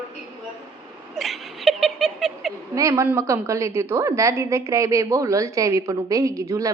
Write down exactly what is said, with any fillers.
મેં મન મક્કમ કરી લીધું હતું. દાદી દીકરા બે બહુ લલચાવી પણ હું બેહી ગઈ ઝૂલા